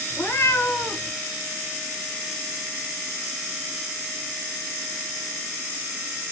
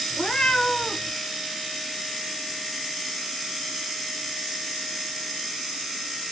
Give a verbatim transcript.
(no speech)